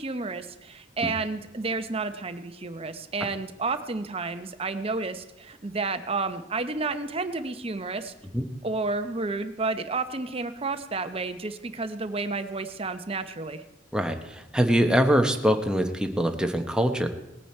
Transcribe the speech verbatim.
humorous, and there's not a time to be humorous. And oftentimes I noticed that um, I did not intend to be humorous or rude, but it often came across that way just because of the way my voice sounds naturally. Right. Have you ever spoken with people of different culture?